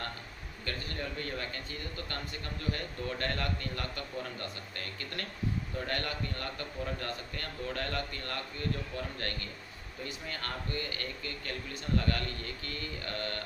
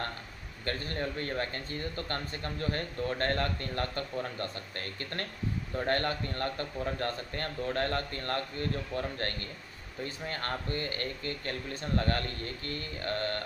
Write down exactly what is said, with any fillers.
Graduation level पे ये vacancy है, तो कम से कम जो है दो ढाई लाख तीन लाख तक फॉर्म जा सकते हैं। कितने? दो ढाई लाख तीन लाख तक फॉर्म जा सकते हैं। अब दो ढाई लाख तीन लाख जो फॉर्म जाएंगे तो इसमें आप एक कैलकुलेशन लगा लीजिए कि